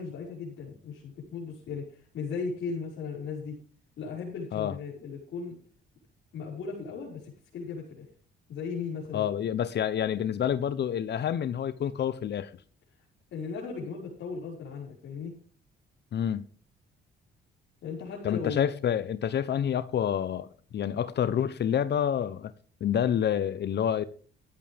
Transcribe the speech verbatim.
ضعيفه جدا، مش بتموت بس يعني مش زي كيل مثلا الناس دي. لا احب اه الكامبينات اللي تكون مقبوله في الاول بس سكيل جامد في الاخر. زي مين مثلا؟ اه بس يع- يعني بالنسبه لك برضو الاهم ان هو يكون قوي في الاخر. ان اغلب الجيمات بتطول غصب عنك، فاهمني؟ امم يعني انت حتى طب انت لو شايف انت شايف انهي اقوى، يعني اكتر رول في اللعبه، ده اللي اللي هو